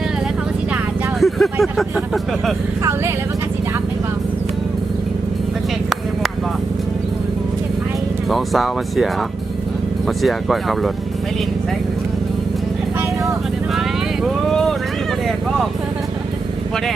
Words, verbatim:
เออแล้วเขาก็สิด่าเจ้าไปจังเขาเละแล้วมันก็สิด่าเป็นบ่มันเช็คขึ้นในหมวดบ่น้องสาวมาเสียเนาะมาเสียก่อยขับรถไม่ลินใช่คือไปเนาะไปโอ้นั่นคือประเด็นบ่